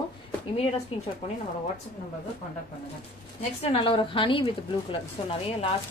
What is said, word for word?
இமீடியட்டா ஸ்கிரீன்ஷாட் பண்ணி நம்மளோட வாட்ஸ்அப் நம்பருக்கு கான்டாக்ட் பண்ணுங்க. நெக்ஸ்ட் நல்ல ஒரு honey with blue colour. So நிறைய லாஸ்ட்